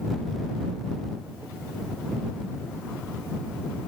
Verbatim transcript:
(no speech)